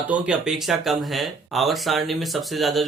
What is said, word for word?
की अपेक्षा कम है। आवर्त सारणी में सबसे ज्यादा